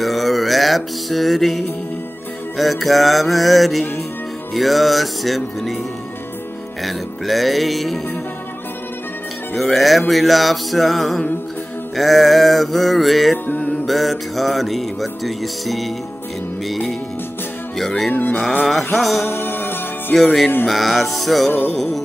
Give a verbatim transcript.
Your rhapsody, a comedy, your symphony and a play. Your every love song ever written, but honey, what do you see in me? You're in my heart, you're in my soul.